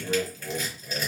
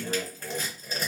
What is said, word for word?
(no speech)